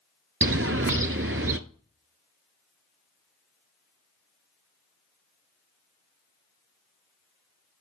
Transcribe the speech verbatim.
(no speech)